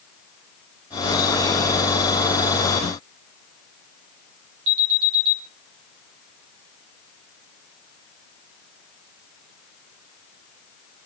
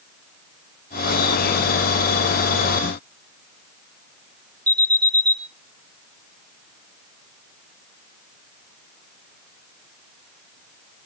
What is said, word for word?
(no speech)